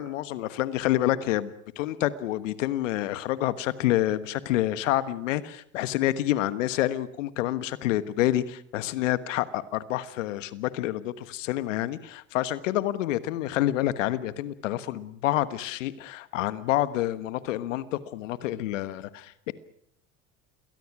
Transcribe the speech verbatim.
معظم الافلام دي خلي بالك هي بتنتج وبيتم اخراجها بشكل بشكل شعبي ما، بحيث ان هي تيجي مع الناس يعني، ويكون كمان بشكل تجاري بحيث ان هي تحقق ارباح في شباك الايرادات وفي السينما يعني. فعشان كده برضو بيتم، خلي بالك يا علي، بيتم التغافل بعض الشيء عن بعض مناطق المنطق ومناطق ال-